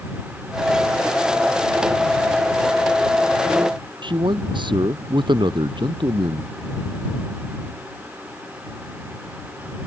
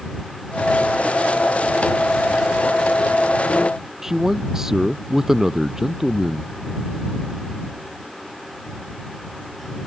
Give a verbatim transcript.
She went, sir, with another gentleman.